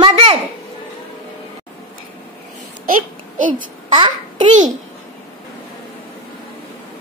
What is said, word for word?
Mother. It is a tree.